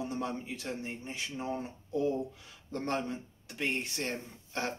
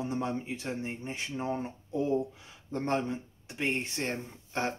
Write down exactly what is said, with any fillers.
on the moment you turn the ignition on, or the moment the B E C M uh,